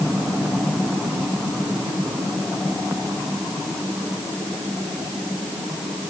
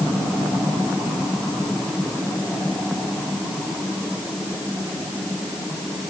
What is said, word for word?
(no speech)